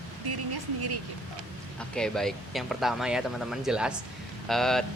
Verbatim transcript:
dirinya sendiri gitu. Oke, baik. Yang pertama ya teman-teman, jelas uh,